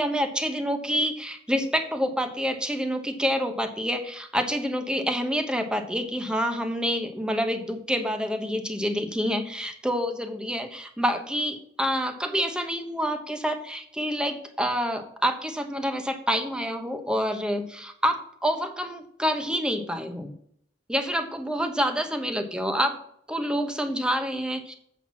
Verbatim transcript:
हमें अच्छे दिनों की रिस्पेक्ट हो पाती है, अच्छे दिनों की केयर हो पाती है, अच्छे दिनों की अहमियत रह पाती है कि हाँ, हमने मतलब एक दुःख के बाद अगर ये चीज़ें देखी हैं, तो ज़रूरी है। बाकी अ, कभी ऐसा नहीं हुआ आपके साथ कि लाइक अ, आपके साथ मतलब ऐसा टाइम आया हो और आप ओवरकम कर ही नहीं पाए हो? या फिर आपको बहुत ज़्यादा समय लग गया हो, आपको लोग समझा रहे हैं